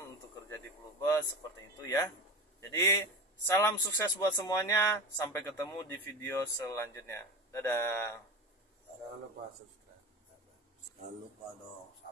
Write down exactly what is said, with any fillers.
untuk kerja di Klubes, seperti itu ya. Jadi salam sukses buat semuanya, sampai ketemu di video selanjutnya. Dadah. Jangan lupa subscribe. Jangan lupa dong.